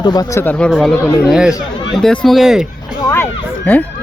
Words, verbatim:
ছোট বাচ্চা তারপর ভালো করলে স্মোকে হ্যাঁ